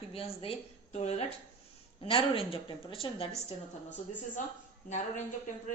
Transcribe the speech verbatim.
amphibians, they tolerate narrow range of temperature, that is stenothermal. So this is a narrow range of temperature.